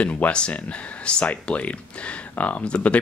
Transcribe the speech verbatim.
and Wesson sight blade, um, but they